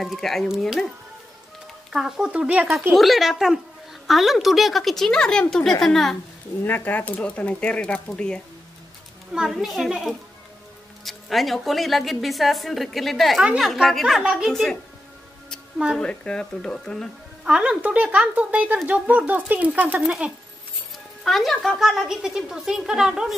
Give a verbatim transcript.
Jika ayumnya na, kaku tu dia kaki. Urle datam. Alam tu dia kaki Cina rem tu dia tanah. Naka tu dia tanah teri rapu dia. Marni ene. Anya okoni lagi bisa sin rekelida. Anya kakak lagi cin. Marni ka tu dia tanah. Alam tu dia kam tu dia ter jobor dosti inkan tanah eh. Anya kakak lagi tu cin tu sing kadang